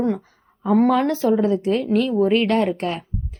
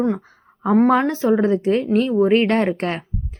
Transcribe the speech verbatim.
அம்மான்னு சொல்கிறதுக்கு நீ ஒரு இடாக இருக்க.